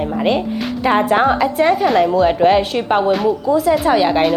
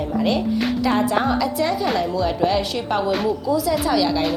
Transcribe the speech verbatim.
ပါတယ်။ဒါကြောင့်အကြမ်းခံနိုင်မှုအတွက်ရွှေပါဝင်မှု၉၆ရာခိုင်